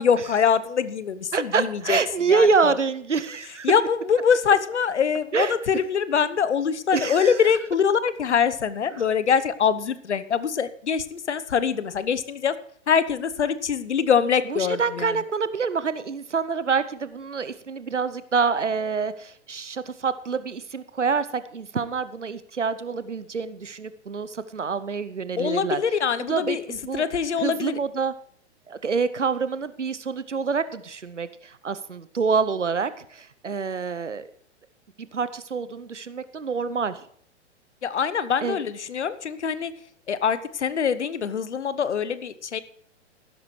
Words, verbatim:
Yok, hayatında giymemişsin, giymeyeceksin. Niye yani yağ bu. rengi? Ya bu bu bu saçma e, moda terimleri bende oluştu. Hani öyle bir renk buluyorlar ki her sene. Böyle gerçekten absürt renk. Ya bu se- geçtiğimiz sene sarıydı mesela. Geçtiğimiz yaz herkeste sarı çizgili gömlek Bu gördüm şeyden yani. kaynaklanabilir mi? Hani insanlara belki de bunun ismini birazcık daha e, şatafatlı bir isim koyarsak insanlar buna ihtiyacı olabileceğini düşünüp bunu satın almaya yönelirler. Olabilir yani. Bu Bu da da bir bir bu strateji hızlı olabilir. moda e, kavramının bir sonucu olarak da düşünmek aslında doğal olarak e, bir parçası olduğunu düşünmek de normal. Ya aynen ben de E, öyle düşünüyorum. Çünkü hani e, artık senin de dediğin gibi hızlı moda öyle bir şey